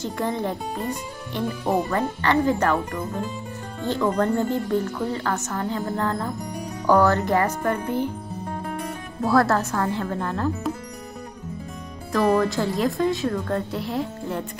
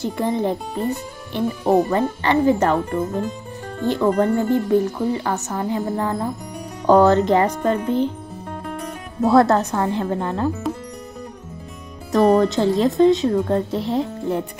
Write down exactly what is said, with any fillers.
Chicken leg piece in oven and without oven. ये oven में भी बिल्कुल आसान है बनाना और गैस पर भी बहुत आसान है बनाना। तो चलिए फिर शुरू करते हैं। लेट्स